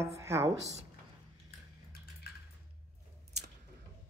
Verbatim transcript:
house.